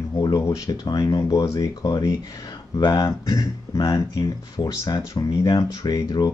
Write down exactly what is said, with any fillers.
حول و حوش تایم و بازه کاری و من این فرصت رو میدم ترید رو